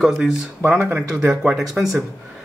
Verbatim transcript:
because these banana connectors, they are quite expensive.